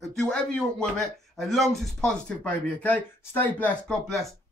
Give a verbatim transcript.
Do whatever you want with it, as long as it's positive, baby, okay? Stay blessed. God bless.